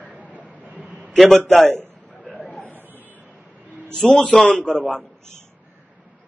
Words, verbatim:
કે બધાએ શું સહન કરવાનું?